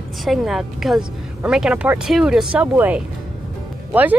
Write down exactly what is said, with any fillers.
saying that because we're making a part two to Subway. Was it?